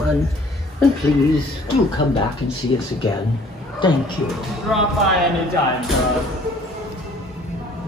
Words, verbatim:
And please, do come back and see us again. Thank you. Drop by anytime, Charles.